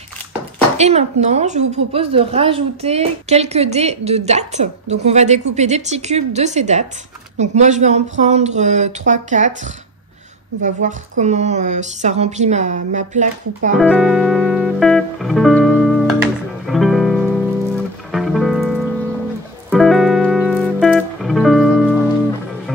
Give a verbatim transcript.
Et maintenant, je vous propose de rajouter quelques dés de dattes. Donc on va découper des petits cubes de ces dattes. Donc moi je vais en prendre trois quatre. On va voir comment, euh, si ça remplit ma, ma plaque ou pas.